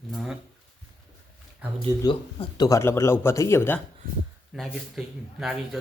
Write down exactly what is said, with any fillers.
ના આ બધું જો તો ખાટલા બાટલા ઊભા થઈ ગયા બધા નાગેશ થઈ નાગી